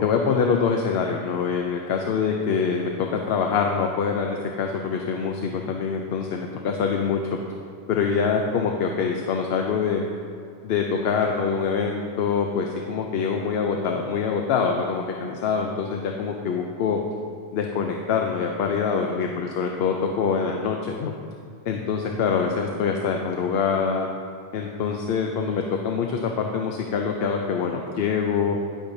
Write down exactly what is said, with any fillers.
Te voy a poner los dos escenarios, ¿no? En el caso de que me toca trabajar, no afuera, en este caso, porque soy músico también, entonces me toca salir mucho, pero ya como que, okey, cuando salgo de de tocar, ¿no? De un evento, pues sí como que llego muy agotado muy agotado, ¿no? Como que cansado, entonces ya como que busco desconectarme ya para ir a dormir, porque sobre todo toco en las noches, ¿no? Entonces, claro, a veces estoy hasta de madrugada, entonces cuando me toca mucho esa parte musical, lo que hago es que, bueno, llego,